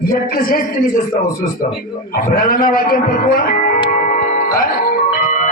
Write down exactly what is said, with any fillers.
ఎక్కసేస్తే నీ చూస్తావు చూస్తావు అప్పుడన్నా వాక్యం తక్కువ